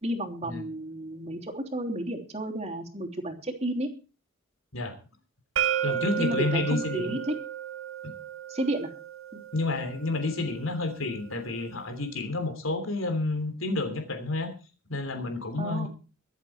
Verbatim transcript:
đi vòng vòng Dạ. mấy chỗ chơi, mấy điểm chơi thôi à, xong rồi chụp ảnh check in ấy. Dạ. Lần trước thì Nhưng mà tụi em cái hay đi không xe khí điện, thích xe điện à? nhưng mà nhưng mà đi xe điện nó hơi phiền, tại vì họ di chuyển có một số cái um, tuyến đường nhất định thôi á, nên là mình cũng Ờ. uh,